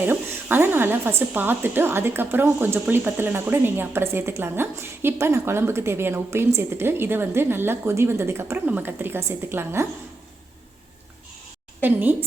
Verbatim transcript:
ஆயிரும். அதனால் ஃபஸ்ட்டு பார்த்துட்டு அதுக்கப்புறம் கொஞ்சம் புளி பத்தலைனா கூட நீங்கள் அப்புறம் சேர்த்துக்கலாங்க. இப்போ நான் குழம்புக்கு தேவையான உப்பையும் சேர்த்துட்டு இதை வந்து நல்லா கொதி வந்ததுக்கப்புறம் நம்ம கத்திரிக்காய் சேர்த்துக்கலாங்க. தண்ணி